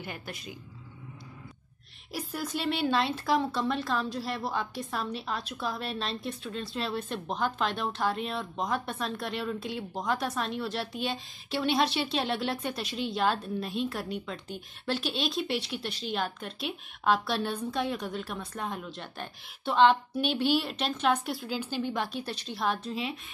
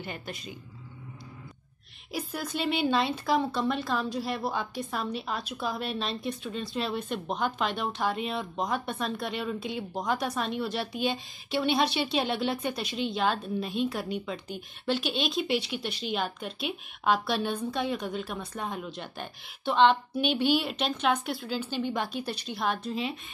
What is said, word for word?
है तशरीह। इस सिलसिले में नाइन्थ का मुकम्मल काम जो है वो आपके सामने आ चुका है। नाइन्थ के स्टूडेंट्स जो है वो इससे बहुत फ़ायदा उठा रहे हैं और बहुत पसंद कर रहे हैं और उनके लिए बहुत आसानी हो जाती है कि उन्हें हर शेर की अलग अलग से तशरीह याद नहीं करनी पड़ती, बल्कि एक ही पेज की तशरीह याद करके आपका नज़्म का या गज़ल का मसला हल हो जाता है। तो आपने भी टेंथ क्लास के स्टूडेंट्स ने भी बाकी तशरीहात जो हैं